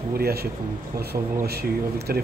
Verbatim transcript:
uriașe, cu Kosovo și o victorie